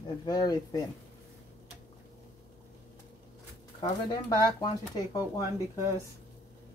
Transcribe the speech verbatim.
They're very thin. Cover them back once you take out one because